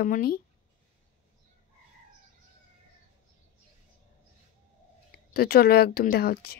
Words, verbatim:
তেমনই। তো চলো একদম দেখা হচ্ছে।